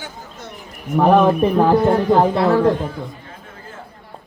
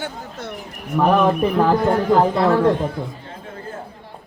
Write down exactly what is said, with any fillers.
मला वाटतं नाश्त्याने